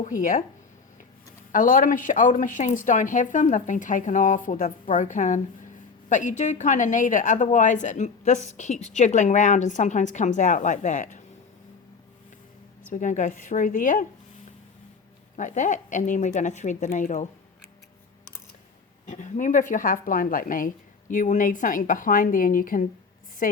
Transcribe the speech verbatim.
here. A lot of mach older machines don't have them. They've been taken off or they've broken. But you do kind of need it. Otherwise, it, this keeps jiggling around and sometimes comes out like that. So we're going to go through there like that. And then we're going to thread the needle. Remember, if you're half blind like me, you will need something behind there and you can